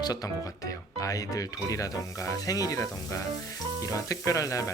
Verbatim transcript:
없었던 것 같아요. 아이들 돌이라던가 생일이라던가 이러한 특별한 날